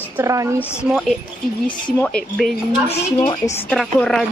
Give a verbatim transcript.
Stranissimo e fighissimo e bellissimo e stracoragioso.